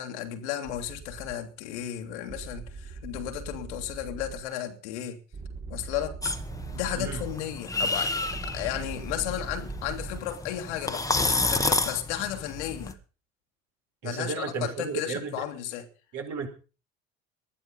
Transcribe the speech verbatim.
اجيب لها مواسير تخانة قد ايه، يعني مثلا الضغوطات المتوسطة اجيب لها تخانة قد ايه، واصله لك؟ دي حاجات فنية. أبقى يعني مثلا عن... عندي خبرة في أي حاجة بقى، بس دي حاجة فنية يا ملهاش سمير، ما انت علاقة التانك بتقول ده يا ابني شكله انت عامل ازاي. يا ابني ما